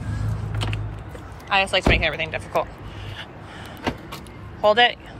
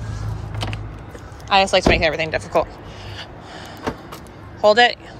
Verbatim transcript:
I just like to make everything difficult. Hold it.